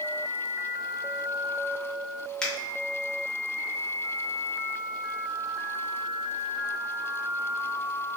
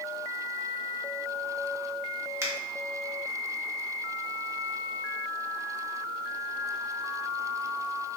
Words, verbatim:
(no speech)